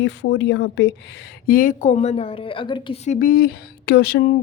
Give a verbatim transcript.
ये फोर यहाँ पे ये कॉमन आ रहा है। अगर किसी भी क्वेश्चन